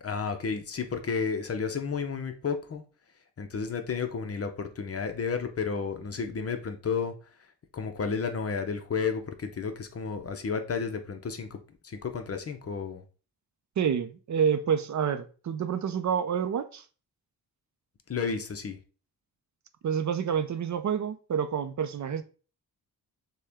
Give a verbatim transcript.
Ah, ok, sí, porque salió hace muy, muy, muy poco, entonces no he tenido como ni la oportunidad de, de verlo, pero no sé, dime de pronto como cuál es la novedad del juego, porque entiendo que es como así batallas de pronto cinco cinco contra cinco. Sí, eh, pues a ver, ¿tú de pronto has jugado Overwatch? Lo he visto, sí. Pues es básicamente el mismo juego, pero con personajes